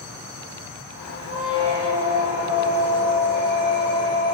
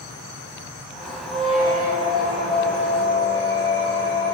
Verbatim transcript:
(no speech)